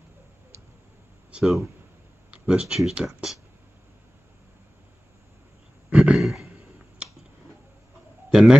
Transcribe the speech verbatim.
So let's choose that. The next